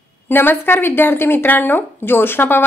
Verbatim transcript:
नमस्कार विद्यार्थी मित्रांनो, जोशना पवार